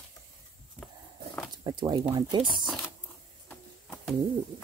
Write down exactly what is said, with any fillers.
But do I want this? Ooh.